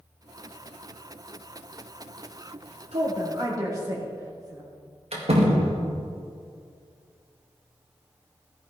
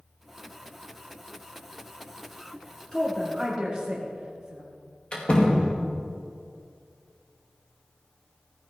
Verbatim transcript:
Hold them, I dare say.